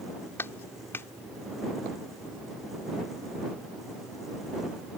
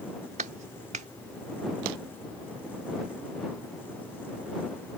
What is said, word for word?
(no speech)